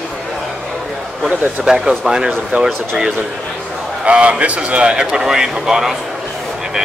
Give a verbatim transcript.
What are the tobaccos, binders, and fillers that you're using? Um, this is uh, Ecuadorian Habano.